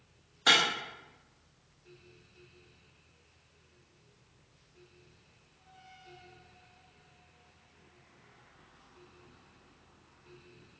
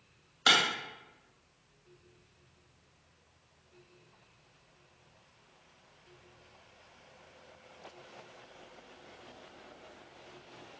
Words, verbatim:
(no speech)